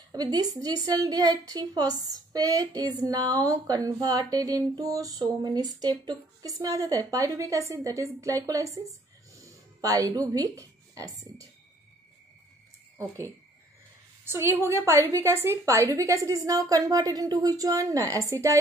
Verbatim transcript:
This disaldehyde three phosphate is now converted into so many step to किस में आ जाता है? Pyruvic acid, that is glycolysis. Pyruvic acid. Okay. So ये हो गया pyruvic acid. Pyruvic acid is now converted into which one? Acetyl